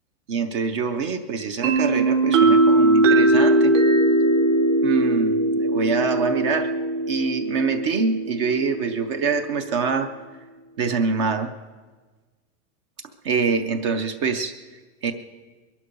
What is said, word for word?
Y entonces yo, ve, pues esa carrera pues suena como muy interesante. Mm, voy a, voy a mirar. Y me metí y yo dije, pues yo ya como estaba desanimado, eh, entonces pues